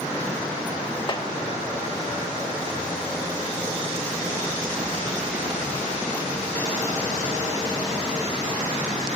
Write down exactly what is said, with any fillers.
(no speech)